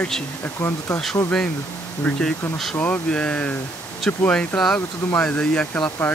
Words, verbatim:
É quando tá chovendo, porque hum. aí quando chove é... tipo, entra água e tudo mais, aí aquela parte